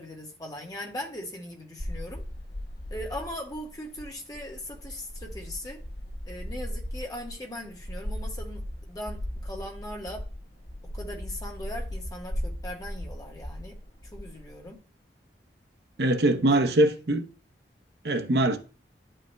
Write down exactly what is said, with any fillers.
biliriz falan. Yani ben de senin gibi düşünüyorum. E, ama bu kültür işte satış stratejisi, e, ne yazık ki aynı şeyi ben de düşünüyorum. O masadan kalanlarla o kadar insan doyar ki insanlar çöplerden yiyorlar yani. Çok üzülüyorum. Evet, evet, maalesef. Evet, maalesef.